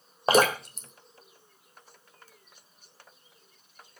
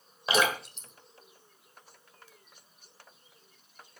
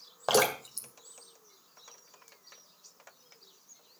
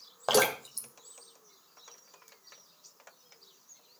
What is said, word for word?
(no speech)